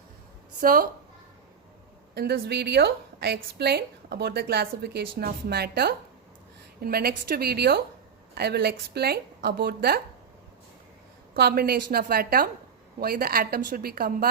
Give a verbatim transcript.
So in this video I explain about the classification of matter. In my next video I will explain about the combination of atom, why the atom should be combined.